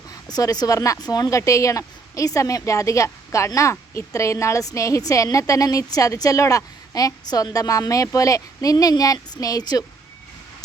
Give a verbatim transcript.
Sorry സുവർണ phone cut ചെയ്യണം. ഈ സമയം രാധിക, കണ്ണാ ഇത്രയും നാൾ സ്നേഹിച്ച എന്നെ തന്നെ നീ ചതിച്ചല്ലോടാ. ഏ സ്വന്തം അമ്മയെപ്പോലെ നിന്നെ ഞാൻ സ്നേഹിച്ചു.